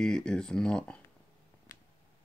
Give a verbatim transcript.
He is not